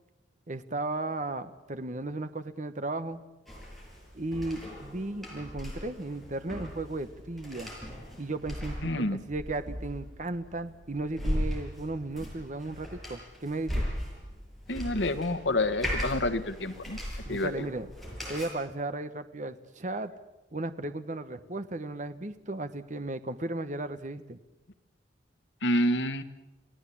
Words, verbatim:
estaba terminando de hacer unas cosas aquí en el trabajo y vi, me encontré en internet un juego de trivia y yo pensé en ti, así de que a ti te encantan y no sé si tienes unos minutos y jugamos un ratito. ¿Qué me dices? Sí, dale, vamos por ahí, que pasa un ratito el tiempo, ¿no? Aquí vale, mire, voy a pasar ahí rápido al chat, unas preguntas, unas respuestas, yo no las he visto, así que me confirmas si ya las recibiste. Mm.